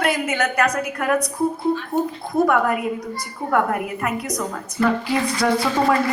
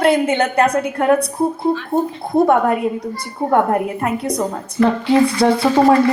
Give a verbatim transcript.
प्रेम दिलं त्यासाठी खरंच खूप खूप खूप खूप आभारी आहे मी तुमची, खूप आभारी आहे. Thank you so much. नक्कीच जसं तू म्हणली